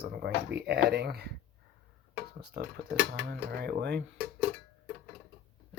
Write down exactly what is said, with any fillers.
I'm going to be adding some stuff, put this on in the right way.